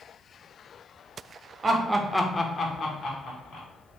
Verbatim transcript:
(no speech)